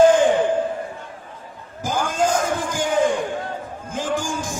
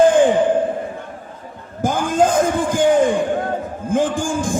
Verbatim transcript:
বাংলার বুকে নতুন